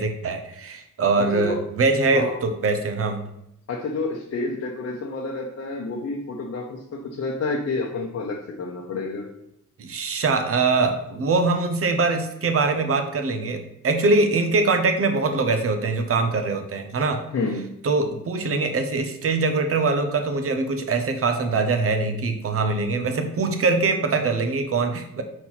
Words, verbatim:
देखता है। और अच्छा जो वेज है हाँ तो बेस्ट है। हाँ। अच्छा जो स्टेज डेकोरेशन वाला रहता है वो भी फोटोग्राफर्स का कुछ रहता है कि अपन को अलग से करना पड़ेगा? शा, अ, वो हम उनसे एक बार इसके बारे में बात कर लेंगे। एक्चुअली इनके कांटेक्ट में बहुत लोग ऐसे होते हैं जो काम कर रहे होते हैं, है ना। हम्म। तो पूछ लेंगे। ऐसे स्टेज डेकोरेटर वालों का तो मुझे अभी कुछ ऐसे खास अंदाजा है नहीं कि कहाँ मिलेंगे, वैसे पूछ करके पता कर लेंगे कौन।